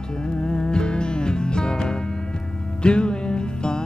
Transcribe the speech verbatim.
mountains are doing